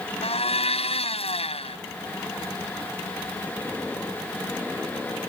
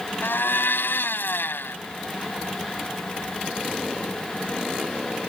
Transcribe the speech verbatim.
(no speech)